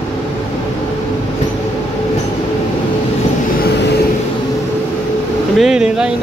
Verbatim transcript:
Chuẩn bị đến đây